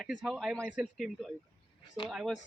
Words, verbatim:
That is how I myself came to Ayuka. So I was